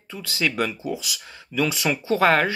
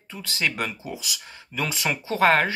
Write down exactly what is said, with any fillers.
toutes ces bonnes courses. Donc son courage